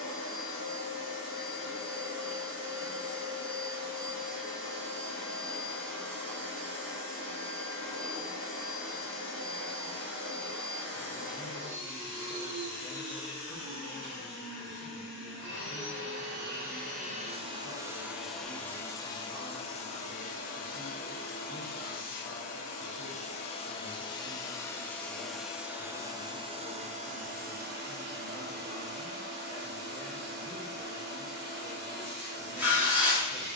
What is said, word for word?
and began a new version, which was domestic